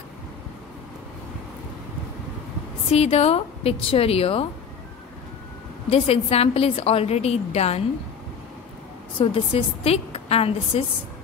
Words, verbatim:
See the picture here. This example is already done. So this is thick and this is